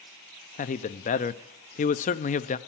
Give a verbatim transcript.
Had he been better, he would certainly have done